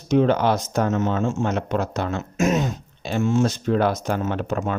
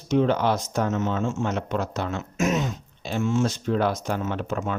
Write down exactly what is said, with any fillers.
S പിയുടെ ആസ്ഥാനമാണ് മലപ്പുറത്താണ്. M S പിയുടെ ആസ്ഥാനം മലപ്പുറമാണ്.